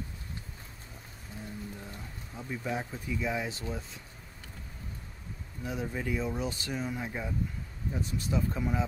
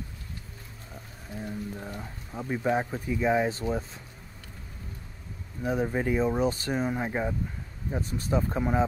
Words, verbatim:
And uh, I'll be back with you guys with another video real soon. I got got some stuff coming up.